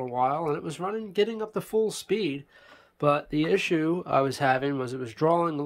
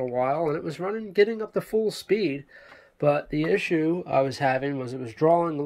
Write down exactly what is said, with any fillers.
a while, and it was running, getting up to full speed. But the issue I was having was it was drawing